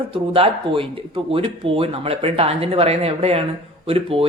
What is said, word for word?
Through that point. ഇപ്പൊ ഒരു point, നമ്മളെപ്പോഴും ടാൻജന്റ് പറയുന്നത് എവിടെയാണ്? ഒരു പോയിന്റ്